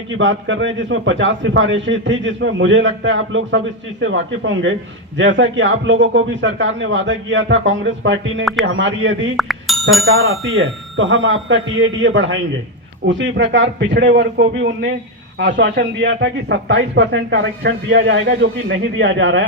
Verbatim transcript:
की बात कर रहे हैं जिसमें पचास सिफारिशें थी, जिसमें मुझे लगता है आप लोग सब इस चीज़ से वाकिफ होंगे, जैसा कि आप लोगों को भी सरकार ने वादा किया था कांग्रेस पार्टी ने कि हमारी यदि सरकार आती है तो हम आपका टी ए डी ए बढ़ाएंगे। उसी प्रकार पिछड़े वर्ग को भी उनने आश्वासन दिया था कि सत्ताईस परसेंट का आरक्षण दिया जाएगा, जो कि नहीं दिया जा रहा है।